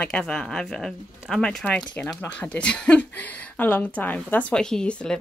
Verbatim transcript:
like ever. I've, I've I might try it again. I've not had it a long time, but that's what he used to live